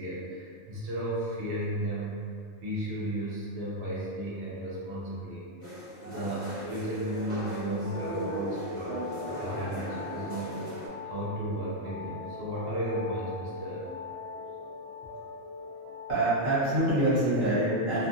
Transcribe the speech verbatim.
care. Instead of fearing them, we should use them wisely and responsibly. The future will not depend on robots but our habits to decide how to work with them. So, what are your points, mister? Uh, absolutely, you are saying right. And